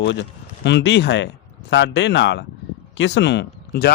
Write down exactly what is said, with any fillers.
ਖੋਜ ਹੁੰਦੀ ਹੈ ਸਾਡੇ ਨਾਲ ਕਿਸ ਨੂੰ